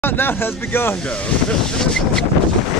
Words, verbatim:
Countdown has begun. Go.